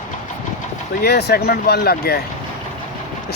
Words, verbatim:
तो ये segment one लग गया है।